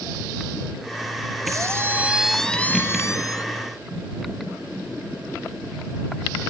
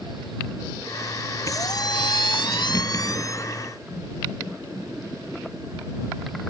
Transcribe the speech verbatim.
(no speech)